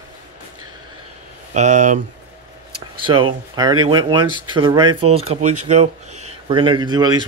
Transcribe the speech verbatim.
Um, so I already went once for the rifles a couple weeks ago. We're going to do at least